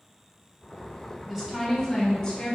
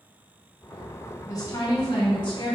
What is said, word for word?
This tiny flame would scare